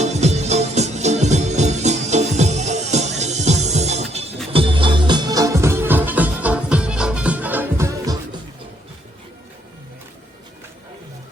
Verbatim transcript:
(no speech)